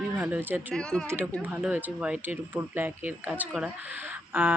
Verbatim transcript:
খুবই ভালো হয়েছে। আর কুর্তিটা খুব ভালো হয়েছে, হোয়াইটের উপর ব্ল্যাকের কাজ করা। আর